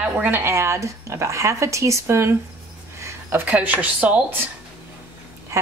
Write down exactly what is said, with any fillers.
We're going to add about half a teaspoon of kosher salt,